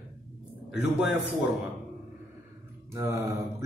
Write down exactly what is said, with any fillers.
любая форма